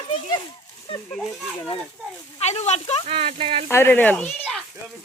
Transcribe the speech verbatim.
అది నువ్వు పట్టుకో అట్లా